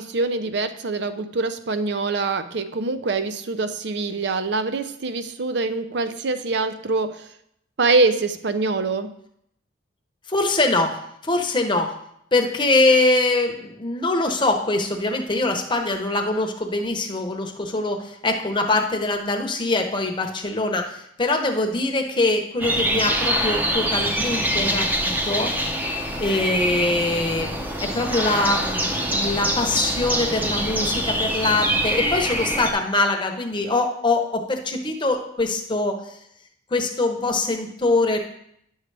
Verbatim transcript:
visione diversa della cultura spagnola che comunque hai vissuto a Siviglia, l'avresti vissuta in un qualsiasi altro paese spagnolo? Forse no, forse no, perché non lo so questo, ovviamente io la Spagna non la conosco benissimo, conosco solo, ecco, una parte dell'Andalusia e poi Barcellona, però devo dire che quello che mi ha proprio totalmente rapito eh, è proprio la, la passione per la musica, per l'arte. E poi sono stata a Malaga, quindi ho, ho- ho percepito questo, questo un po' sentore